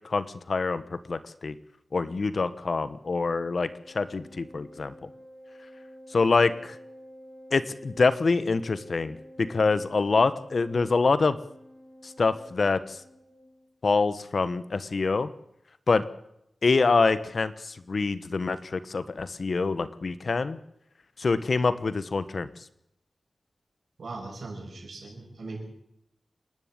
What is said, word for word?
content hire on Perplexity or U dot com or like ChatGPT, for example. So like, it's definitely interesting because a lot, there's a lot of stuff that falls from S E O, but A I can't read the metrics of S E O like we can. So it came up with its own terms. Wow, that sounds interesting. I mean,